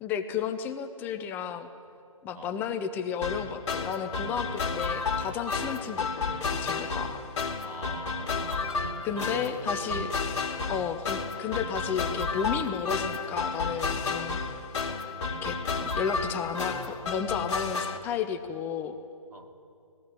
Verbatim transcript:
근데 그런 친구들이랑 막 만나는 게 되게 어려운 것 같아. 나는 고등학교 때 가장 친한 친구였거든, 그 친구가. 근데 다시, 어, 근데 다시 이렇게 몸이 멀어지니까 나는 좀 이렇게 연락도 잘 안 하고, 먼저 안 하는 스타일이고,